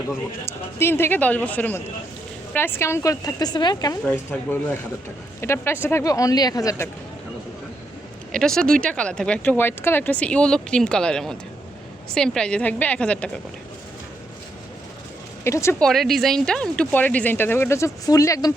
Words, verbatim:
তিন থেকে দশ বছরের মধ্যে। প্রাইস কেমন করে থাকতেছে ভাই? কেমন প্রাইস থাকবে? হলো এক হাজার টাকা। এটা প্রাইসটা থাকবে অনলি এক হাজার টাকা। এটা হচ্ছে দুইটা কালার থাকবে, একটা হোয়াইট কালার, একটা হচ্ছে ইয়েলো ক্রিম কালারের মধ্যে। সেম প্রাইসে থাকবে এক হাজার টাকা করে। এটা হচ্ছে পরের ডিজাইনটা, একটু পরের ডিজাইনটা থাকবে। এটা হচ্ছে ফুললি একদম